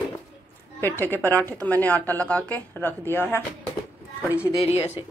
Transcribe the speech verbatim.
पेठे के पराठे तो मैंने आटा लगा के रख दिया है, थोड़ी सी देर ही ऐसे